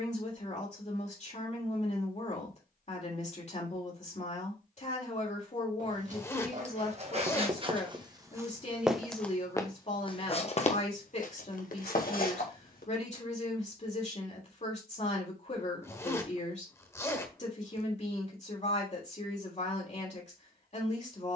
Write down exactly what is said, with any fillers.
brings with her also the most charming woman in the world," added Mister Temple with a smile. Tad, however, forewarned, had freed his left foot from the stirrup and was standing easily over his fallen mount, eyes fixed on the beast's ears, ready to resume his position at the first sign of a quiver of those ears. If a human being could survive that series of violent antics, and least of all